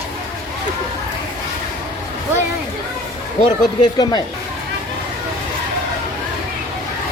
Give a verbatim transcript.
కూర కొద్దిగా వేసుకోమ్మాయి.